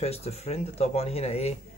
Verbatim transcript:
فيرست فريند طبعا هنا ايه